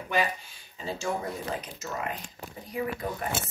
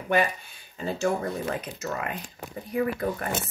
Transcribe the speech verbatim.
wet, and I don't really like it dry. But here we go, guys.